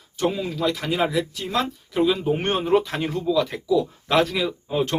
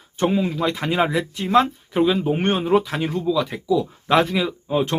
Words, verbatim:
정몽준과의 단일화를 했지만 결국에는 노무현으로 단일 후보가 됐고 나중에 어, 정